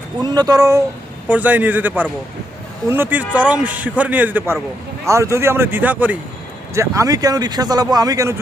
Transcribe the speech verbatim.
উন্নতর পর্যায়ে নিয়ে যেতে পারবো, উন্নতির চরম শিখরে নিয়ে যেতে পারবো। আর যদি আমরা দ্বিধা করি যে আমি কেন রিক্সা চালাবো, আমি কেন